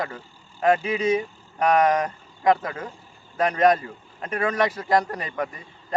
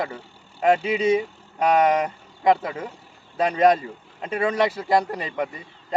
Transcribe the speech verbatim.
DD కడతాడు, దాని value అంటే రెండు లక్షలకి ఎంత అయిపోద్ది.